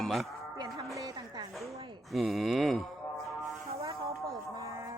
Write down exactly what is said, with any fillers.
มาเปลี่ยนทำเลต่างๆด้วยอืมเพราะว่าเขาเปิดมา